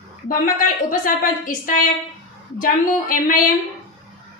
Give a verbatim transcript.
బొమ్మకల్ ఉప సర్పంచ్ ఇస్తాయక్, జమ్ము ఎంఐఎం